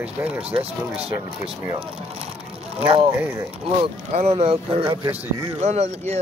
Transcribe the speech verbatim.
That's really starting to piss me off. Not oh, anything. Look, I don't know. I'm not pissed at you. No, no, yeah.